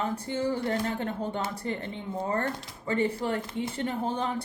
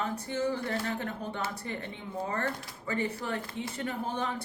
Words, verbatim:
on to, they're not going to hold on to it anymore, or they feel like you shouldn't hold on to